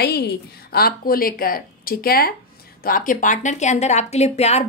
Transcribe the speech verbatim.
आपको लेकर, ठीक है। तो आपके पार्टनर के अंदर आपके लिए प्यार